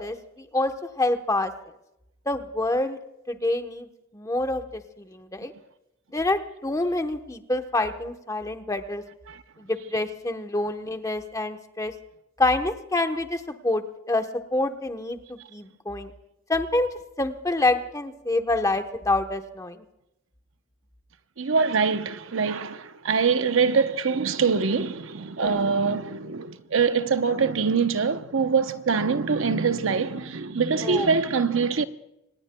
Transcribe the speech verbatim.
this, we also help ourselves. The world today needs more of this healing, right? There are too many people fighting silent battles, depression, loneliness, and stress. Kindness can be the support, uh, support they need to keep going. Sometimes a simple act can save a life without us knowing. You are right. Like, I read a true story. Uh, uh, it's about a teenager who was planning to end his life because he Oh, felt completely